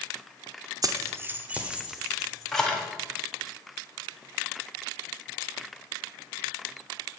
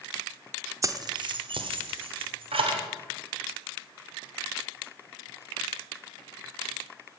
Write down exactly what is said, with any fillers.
(no speech)